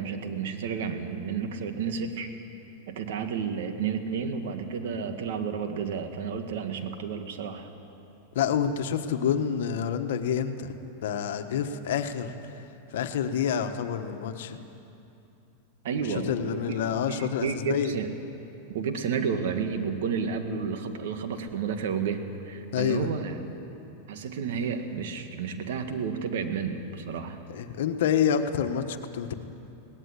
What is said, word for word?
مش هت... مش هترجع من المكسب اتنين صفر، هتتعادل اتنين اتنين وبعد كده تلعب ضربات جزاء، فانا قلت لا مش مكتوبه له بصراحه. لا وانت شفت جون هولندا جه امتى؟ ده جه في اخر في اخر دقيقة يعتبر من الماتش، الشوط ايوه ال- اه الشوط جبس الاساسي. وجيب سيناريو غريب، والجون اللي قبله اللي خبط اللي خبط في المدافع وجه، فاللي ايوه. هو حسيت ان هي مش مش بتاعته وبتبعد منه بصراحه. انت ايه اكتر ماتش كنت